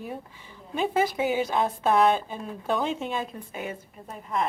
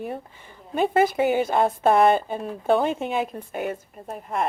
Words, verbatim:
you. My first graders asked that, and the only thing I can say is because I've had